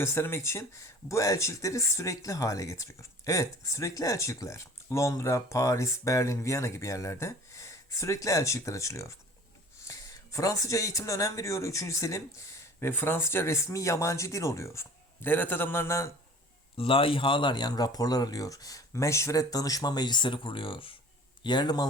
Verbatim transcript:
göstermek için bu elçilikleri sürekli hale getiriyor. Evet, sürekli elçilikler Londra, Paris, Berlin, Viyana gibi yerlerde sürekli elçilikler açılıyor. Fransızca eğitimine önem veriyor üçüncü Selim ve Fransızca resmi yabancı dil oluyor. Devlet adamlarından laihalar yani raporlar alıyor. Meşveret danışma meclisleri kuruluyor. Yerli mal